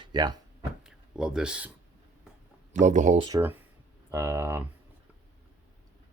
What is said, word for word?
Yeah, love this. Love the holster. Um,